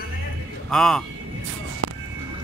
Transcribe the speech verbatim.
हाँ